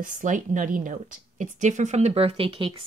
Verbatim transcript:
a slight nutty note. It's different from the birthday cakes